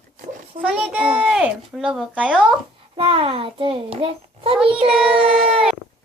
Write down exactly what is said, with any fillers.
선이들 불러볼까요? 하나, 둘, 셋. 선이들!